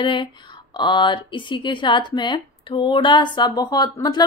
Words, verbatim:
है। और इसी के साथ में थोड़ा सा बहुत मतलब